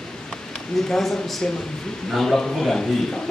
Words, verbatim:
Nikaanza kusema hivi. Naanza kuvuga hii.